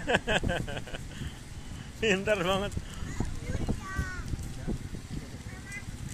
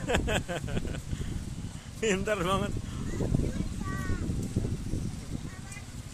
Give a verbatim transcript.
Pintar banget.